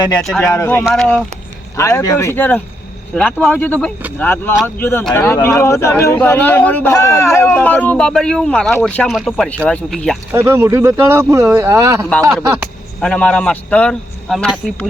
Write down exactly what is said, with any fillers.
ને આ યાર મારો આયો તો સીધા રાતમાં આવજો તો ભાઈ રાતમાં આવજો તો મારું મારું બાબરિયું મારા ઓરસામાં તો પરસેવા છૂટી ગયા ભાઈ મોઢું બતાડો પણ હવે આ બાબર ભાઈ અને મારા માસ્ટર અમે આટલી